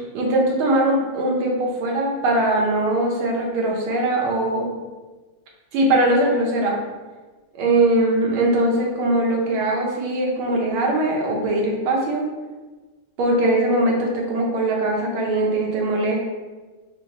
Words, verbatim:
Intento tomar un, un tiempo fuera para no ser grosera o... Sí, para no ser grosera. Em, entonces, como lo que hago sí es como alejarme o pedir espacio, porque en ese momento estoy como con la cabeza caliente y estoy molesta.